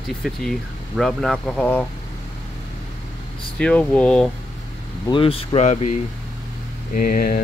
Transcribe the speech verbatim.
fifty fifty rubbing alcohol, steel wool, blue scrubby, and